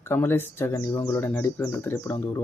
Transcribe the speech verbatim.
கமலேஷ் ஜெகன் இவங்களோட நடிப்பில் இந்த திரைப்படம் வந்து உருவாங்க